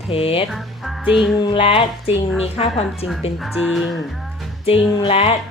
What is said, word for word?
เท็จจริงและจริงมีค่าความจริงเป็นจริงจริงและ